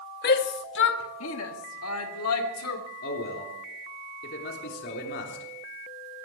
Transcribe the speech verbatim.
Mister Penis, I'd like to... Oh well. If it must be so, it must.